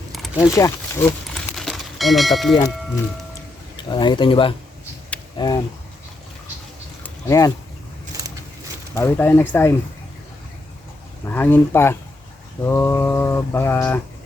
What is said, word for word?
Ayan siya. Oh. Ayan ang tatlo yan. Hmm. So, nakita nyo ba? Ayan. Ano yan? Bawi tayo next time. Mahangin pa. So baka